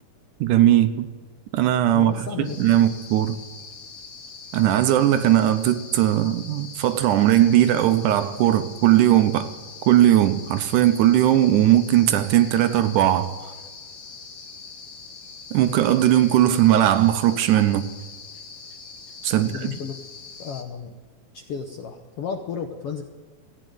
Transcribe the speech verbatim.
جميل. انا هو وحشتني ايام الكورة. انا عايز اقول لك انا قضيت آه، فترة عمرية كبيرة أوي بلعب كورة كل يوم بقى، كل يوم حرفيا كل يوم، وممكن ساعتين تلاتة أربعة. ممكن أقضي اليوم كله في الملعب مخرجش منه. لا، صدقني. كنت بت... آه مش كده الصراحة، كنت بلعب كورة وكنت بنزل